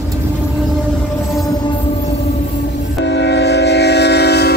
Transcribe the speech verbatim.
(no speech)